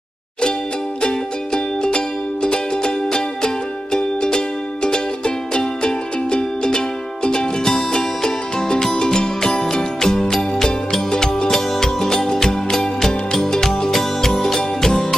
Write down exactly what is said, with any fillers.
(no speech)